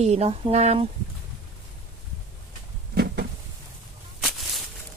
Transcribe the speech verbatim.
ดีเนาะงาม